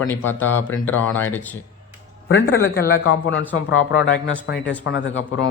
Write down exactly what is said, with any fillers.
பண்ணி பார்த்தா printer on ஆகிடுச்சு. பிரிண்டரில் இருக்க எல்லா காம்போனன்ட்ஸும் ப்ராப்பராக டயக்னோஸ் பண்ணி டெஸ்ட் பண்ணதுக்கப்புறம்